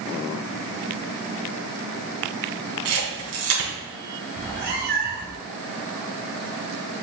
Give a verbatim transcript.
(no speech)